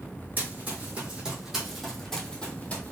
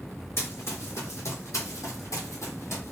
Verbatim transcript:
(no speech)